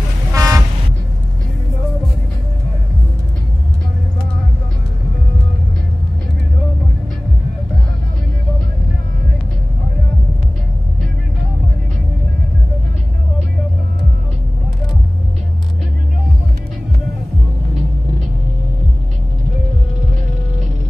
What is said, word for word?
(no speech)